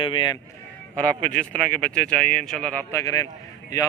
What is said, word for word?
हुए हैं और आपको जिस तरह के बच्चे चाहिए इंशाल्लाह रब्ता करें।